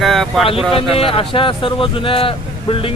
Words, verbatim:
पालिकेने अशा सर्व जुन्या बिल्डिंग